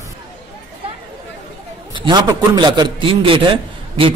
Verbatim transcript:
यहाँ पर कुल मिलाकर तीन गेट है। गेट